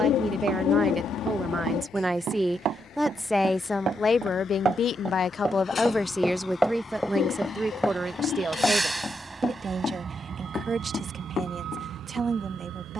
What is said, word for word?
I'd like me to bear in mind at the polar mines when I see, let's say, some laborer being beaten by a couple of overseers with three-foot lengths of three-quarter inch steel cable. At danger, encouraged his companions, telling them they were better.